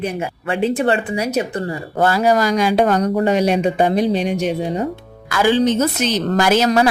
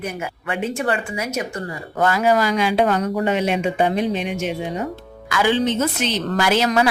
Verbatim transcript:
వడ్డించబడుతుందని చెప్తున్నారు. వాంగ వాంగ అంటే వంగకుండా వెళ్ళేంత తమిళ్ మేనేజ్ చేశాను. అరుల్మిగు శ్రీ మరియమ్మ